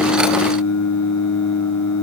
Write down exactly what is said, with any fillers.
(no speech)